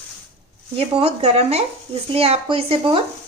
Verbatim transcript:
ये बहुत गर्म है, इसलिए आपको इसे बहुत